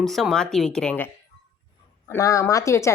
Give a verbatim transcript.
நிமிஷம் மாற்றி வைக்கிறேங்க. நான் மாற்றி வச்ச